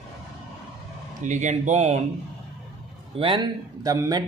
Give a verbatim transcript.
ligand bond when the metal